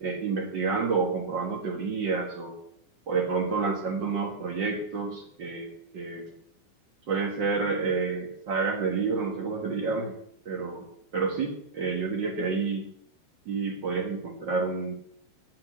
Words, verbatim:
eh, investigando o comprobando teorías o, o de pronto lanzando nuevos proyectos que, que suelen ser eh, sagas de libros, no sé cómo se le llame, pero, pero sí, eh, yo diría que ahí, ahí podrías encontrar un,